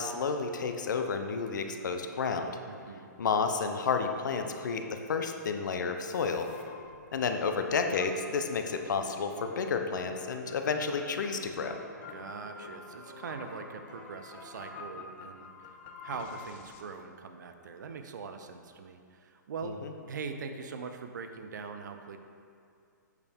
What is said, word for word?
slowly takes over newly exposed ground. Moss and hardy plants create the first thin layer of soil. And then over decades, this makes it possible for bigger plants and eventually trees to grow. Gotcha. It's, it's kind of like a progressive cycle in how the things grow and come back there. That makes a lot of sense to me. Well, mm-hmm. Hey, thank you so much for breaking down how